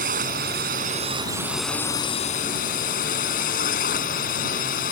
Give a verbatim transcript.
(no speech)